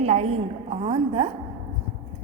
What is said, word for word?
lying on the